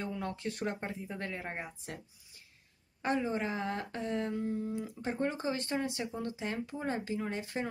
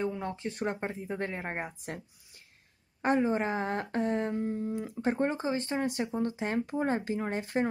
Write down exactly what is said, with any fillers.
un occhio sulla partita delle ragazze. Allora, um, per quello che ho visto nel secondo tempo, l'Albino Leffe non